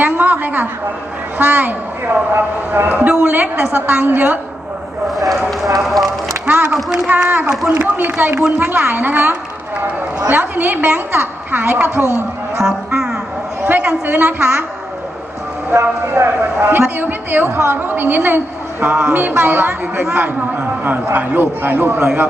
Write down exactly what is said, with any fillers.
แกงงอกเลยค่ะใช่ดูเล็กแต่สตังค์เยอะค่ะขอบคุณค่ะขอบคุณผู้มีใจบุญทั้งหลายนะคะแล้วทีนี้แบงค์จะขายกระทงครับอ่าช่วยกันซื้อนะคะพี่ติ๋วพี่ติ๋วขอรูปอีกนิดนึงมีใบละถ่ายรูปถ่ายรูปเลยครับ